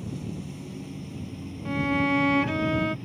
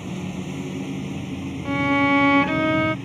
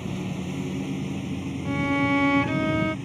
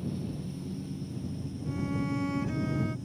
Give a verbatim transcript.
(no speech)